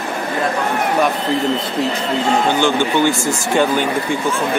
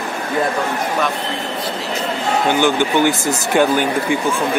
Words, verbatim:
Yeah, but it's about freedom of speech, freedom of... And look, the police is scattering the people from the